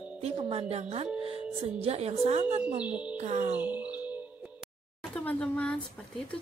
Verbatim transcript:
pemandangan senja yang sangat memukau. Teman-teman, seperti itu